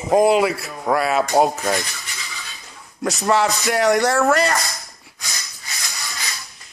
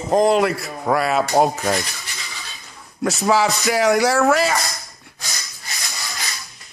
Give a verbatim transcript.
Holy crap. Okay. Mister Bob Stanley, let it rip.